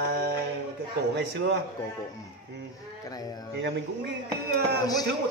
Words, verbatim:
cái cổ ngày xưa. Cổ cổ. Ừ. Cái này thì là mình cũng cứ, cứ mỗi thứ một